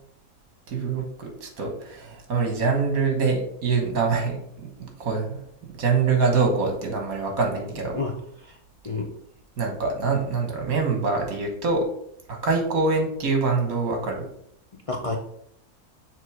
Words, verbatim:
ティブロック、ちょっとあまりジャンルで言う名前、こうジャンルがどうこうっていうのはあんまり分かんないんだけど、うん、なんかなん、なんだろう、メンバーで言うと赤い公園っていうバンド分かる？赤い